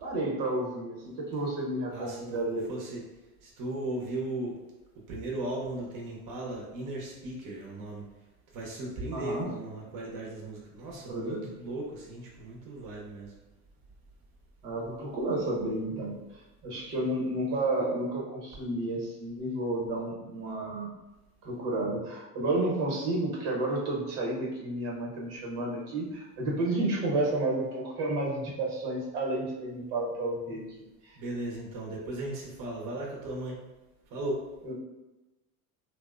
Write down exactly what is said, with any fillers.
Parei pra ouvir, assim, o que é que você me Ah, se tu recomendaria? fosse. Se tu ouviu o, o primeiro álbum do Tame Impala, Inner Speaker é o nome, tu vai se surpreender Aham, com a qualidade das músicas. Nossa, muito olha. louco, assim, tipo, muito vibe mesmo. Ah, vou procurar saber então. Acho que eu nu- nunca, nunca consumi assim e vou dar um- uma procurada. Agora eu não consigo, porque agora eu tô de saída que minha mãe tá me chamando aqui. Mas depois a gente conversa mais um pouco. Quero mais indicações além de ter me Impala para ouvir aqui. Beleza, então, depois a gente se fala. Vai lá com a tua mãe. Falou!